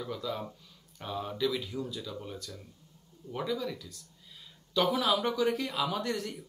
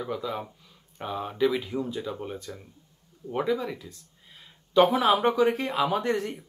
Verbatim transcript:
কথা David Hume যেটা বলেছেন, হোয়াট এভার ইট ইজ, তখন আমরা করে কি আমাদের